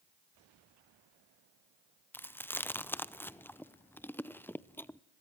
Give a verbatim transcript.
(no speech)